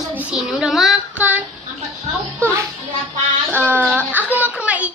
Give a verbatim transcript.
Di sini udah makan. Uh, aku mau ke rumah